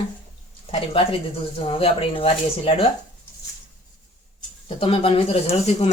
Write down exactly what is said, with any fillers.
થાળી પાથરી દીધું. હવે આપણે એને વારીએ છીએ લાડવા. તો તમે પણ મિત્રો જરૂરથી